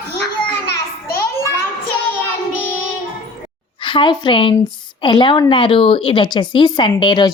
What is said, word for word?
Hi friends, ఎలా ఉన్నారు? ఇది వచ్చేసి సండే రోజు